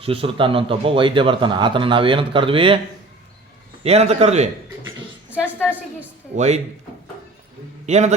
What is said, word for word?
ಸುಶ್ರುತ ಅನ್ನೋಂಥ ಒಬ್ಬ ವೈದ್ಯ ಬರ್ತಾನೆ. ಆತನ ನಾವು ಏನಂತ ಕರೆದ್ವಿ ಏನಂತ ಕರೆದ್ವಿ ವೈದ್ಯ ಏನಂತ